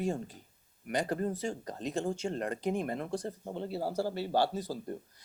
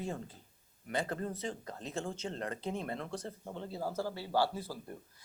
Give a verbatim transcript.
उनकी मैं कभी उनसे गाली गलौच या लड़के नहीं, मैंने उनको सिर्फ इतना बोला कि राम सर आप मेरी बात नहीं सुनते हो।